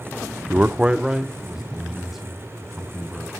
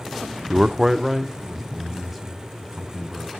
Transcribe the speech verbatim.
You were quite right.